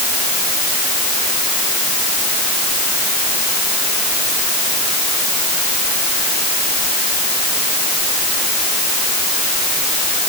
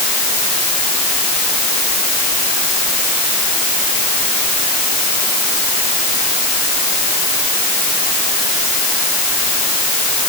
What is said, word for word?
(no speech)